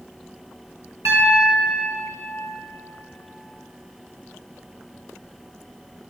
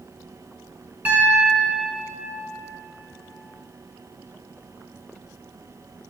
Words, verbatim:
(no speech)